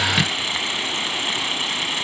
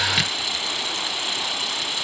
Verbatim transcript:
(no speech)